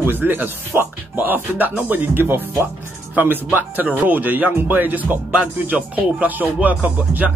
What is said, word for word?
was lit as fuck, but after that nobody give a fuck. Fam, it's back to the road. Your young boy just got bagged with your pole plus your worker got jacked.